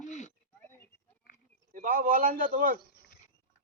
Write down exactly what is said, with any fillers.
बाबा बोला ना जातो बघ.